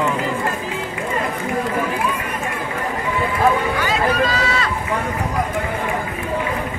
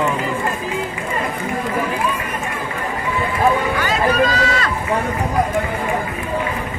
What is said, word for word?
Ay,